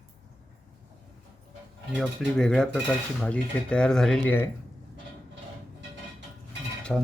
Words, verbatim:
ही आपली वेगळ्या प्रकारची भाजी इथे तयार झालेली आहे.